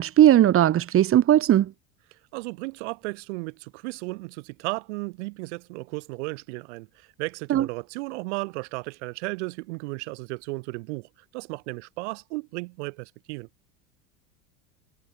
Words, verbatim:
Spielen oder Gesprächsimpulsen? Also bringt zur Abwechslung mit zu Quizrunden zu Zitaten, Lieblingssätzen oder kurzen Rollenspielen ein. Wechselt die Ja. Moderation auch mal oder startet kleine Challenges wie ungewöhnliche Assoziationen zu dem Buch. Das macht nämlich Spaß und bringt neue Perspektiven.